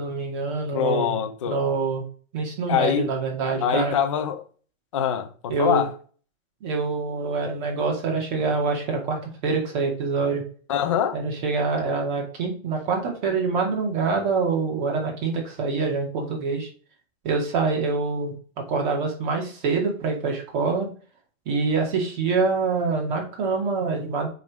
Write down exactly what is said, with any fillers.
Se não me engano, Pronto. no, no ensino médio, na Aí, verdade, aí cara. tava. Ah, pode Eu, falar. eu, era- o negócio era chegar, eu acho que era quarta-feira que saiu o episódio. Aham. Era chegar, era na quinta, na quarta-feira de madrugada, ou era na quinta que saía, já em português. Eu saí, eu acordava mais cedo para ir para a escola e assistia na cama de madrugada.